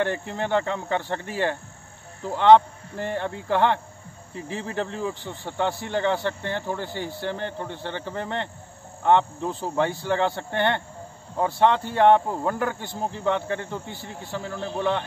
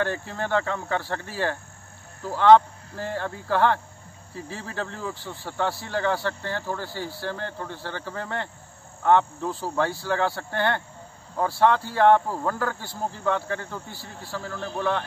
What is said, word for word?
किमें दा काम कर सकती है। तो आपने अभी कहा कि डी बी डब्ल्यू एक सौ सतासी लगा सकते हैं, थोड़े से हिस्से में, थोड़े से रकबे में आप दो सौ बाईस लगा सकते हैं। और साथ ही आप वंडर किस्मों की बात करें तो तीसरी किस्म इन्होंने बोला